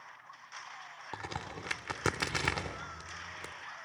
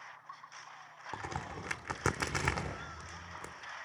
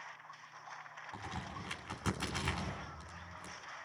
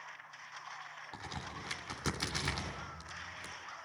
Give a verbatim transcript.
(no speech)